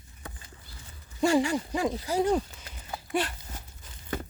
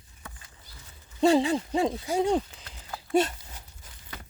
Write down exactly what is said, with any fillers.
นั่นนั่นนั่นอีกไข่นึงเนี่ย